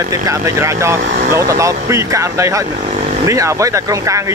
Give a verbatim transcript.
cái cả đây ra cho lâu tao pi cả đây hết ní ở với đại công ca